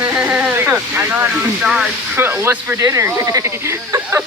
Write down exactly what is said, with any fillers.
I know how to massage. What's for dinner?